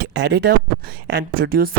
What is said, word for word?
add it up and produce